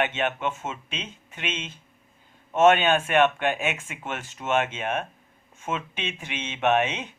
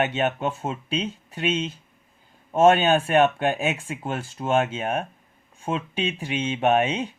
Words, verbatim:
आ गया आपका forty three और यहाँ से आपका x इक्वल्स टू आ गया फोर्टी थ्री बाई